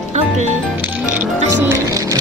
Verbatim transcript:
Oke, terima kasih.